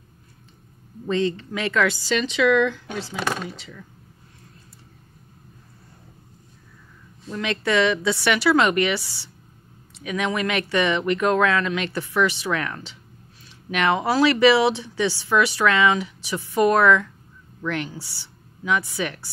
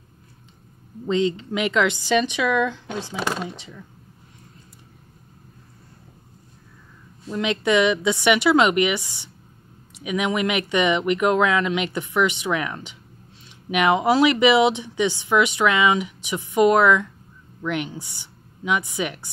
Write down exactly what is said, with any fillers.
we make our center. Where's my pointer? We make the, the center Mobius, and then we make the, we go around and make the first round. Now, only build this first round to four rings, not six.